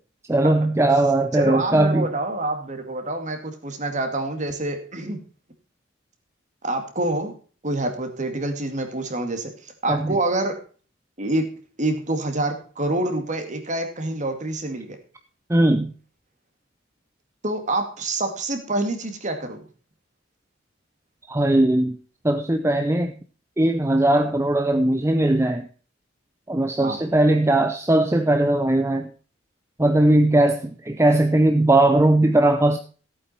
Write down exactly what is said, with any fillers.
चलो, क्या बात है चलो आप मेरे को काफी। बताओ, आप मेरे को बताओ, मैं कुछ पूछना चाहता हूँ जैसे आपको कोई हाइपोथेटिकल चीज मैं पूछ रहा हूँ, जैसे हाँ आपको जी। अगर एक एक दो हजार करोड़ रुपए एकाएक कहीं लॉटरी से मिल गए, हम्म। तो आप सबसे पहली चीज क्या करोगे? हाय। सबसे पहले एक हजार करोड़ अगर मुझे मिल जाए, और मैं सबसे हाँ। पहले क्या, सबसे पहले तो भाई मैं, मतलब ये कह कह सकते हैं कि बाबरों की तरह हंस